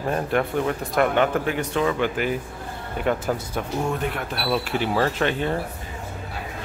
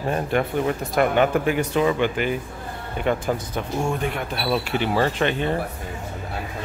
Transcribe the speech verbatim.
Man, definitely worth the stop. Not the biggest store, but they they got tons of stuff. Ooh, they got the Hello Kitty merch right here.